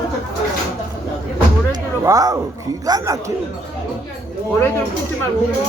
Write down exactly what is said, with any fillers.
와우, 기가 막히네. 오래들 푸지 말고.